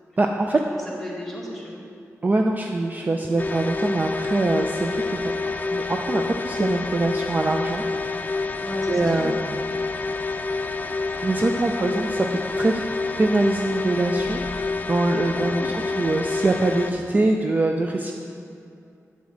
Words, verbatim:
Bah, en fait Ça peut être des gens, c'est chelou. Ouais, non, je suis je suis assez d'accord avec toi, mais après, heu, c'est vrai que bon, bon, après on n'a pas tous la même relation à l'argent Ouais, ça et c'est sûr. hem mais c'est vrai que moi, par exemple, ça peut très pénaliser une relation dans le dans le sens où, heu, s'il y a pas d'équité, de, heu, de réci